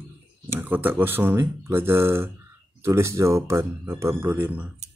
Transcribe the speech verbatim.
Nah, kotak kosong ni pelajar tulis jawapan lapan puluh lima.